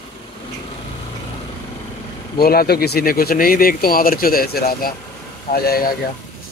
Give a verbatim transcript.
बोला तो किसी ने कुछ नहीं, देख तो आदर चौदह ऐसे रहा था, आ जाएगा क्या।